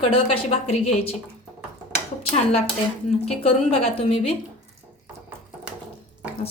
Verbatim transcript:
कडक अशी भाकरी घ्यायची, खूप छान लागते. नक्की करून बघा तुम्ही बी.